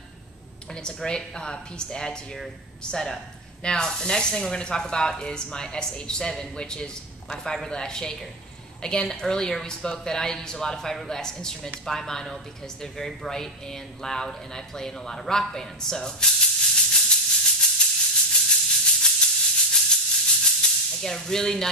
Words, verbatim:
and it's a great uh, piece to add to your setup. Now, the next thing we're going to talk about is my S H seven, which is my fiberglass shaker. Again, earlier we spoke that I use a lot of fiberglass instruments by mono because they're very bright and loud, and I play in a lot of rock bands. So I get a really nice